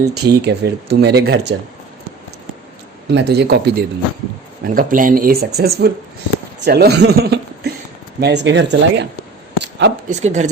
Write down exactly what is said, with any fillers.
ठीक है फिर तू मेरे घर चल, मैं तुझे कॉपी दे दूँगा। मैंने कहा प्लान ए सक्सेसफुल, चलो। मैं इसके घर चला गया। अब इसके घर